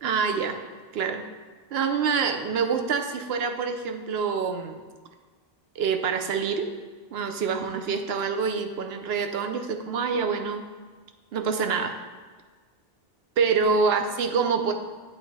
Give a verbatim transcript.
Ah, ya, claro. No, a mí me, me gusta si fuera, por ejemplo, eh, para salir, bueno, si vas a una fiesta o algo y ponen reggaetón, yo soy como, ah, ya, bueno, no pasa nada. Pero así como, pues.